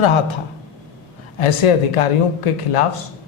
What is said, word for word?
रहा था। ऐसे अधिकारियों के खिलाफ